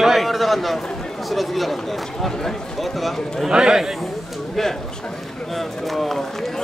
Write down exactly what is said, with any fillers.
들어간다. 쓰러 두개 나간다. 먹었다가. 네.